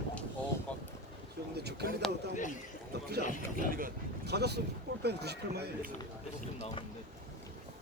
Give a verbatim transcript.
어, 근데 좋겠니다 일단 나쁘지 않다. 가졌어 볼펜 구십 풀만 해. 좀 나오는데.